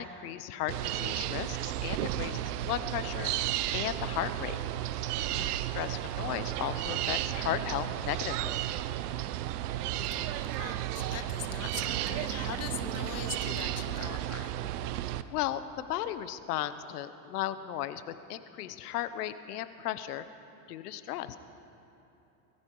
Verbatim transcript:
increase heart disease risks and it raises blood pressure and the heart rate. Stress from noise also affects heart health negatively. So that does not sound good. How does noise do that to our heart? Well, the body responds to loud noise with increased heart rate and pressure due to stress.